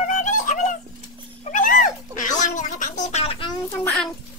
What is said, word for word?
Sayang nih pakai panti, tahu lah kan sundaan.